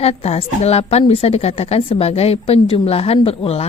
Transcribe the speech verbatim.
atas, delapan bisa dikatakan sebagai penjumlahan berulang